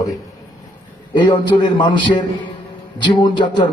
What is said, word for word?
এই অঞ্চলের মানুষের জীবনযাত্রার